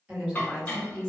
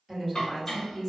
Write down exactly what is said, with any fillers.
And there's a five cent piece